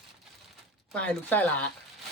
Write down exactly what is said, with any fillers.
ไม่ลูกใต้ละ